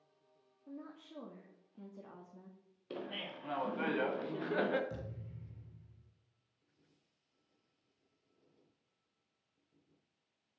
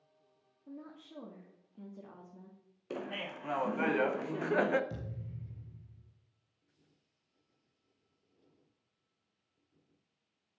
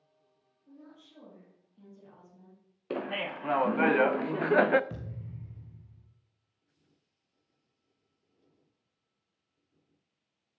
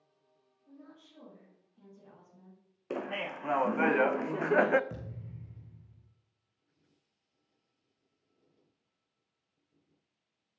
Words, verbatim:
I'm not sure, answered Ozma. Damn. No, say yes.